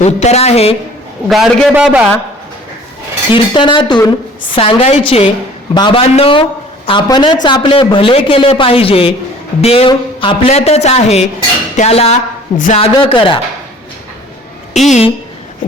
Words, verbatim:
उत्तर आहे गाडगे बाबा कीर्तनातून सांगायचे, बाबांनो आपणच आपले भले केले पाहिजे, देव आपल्यातच आहे, त्याला जाग करा. ई